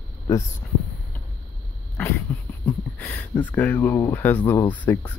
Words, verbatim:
This this guy little has level six